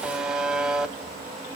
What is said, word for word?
(no speech)